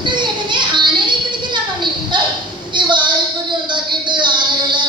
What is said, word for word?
ഈ വായ്പ ഉണ്ടാക്കിയിട്ട് ആനകളെ